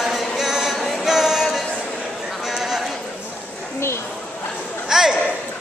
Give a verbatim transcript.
Me. Hey!